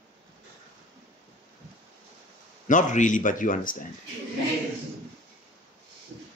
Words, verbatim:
Not really, but you understand.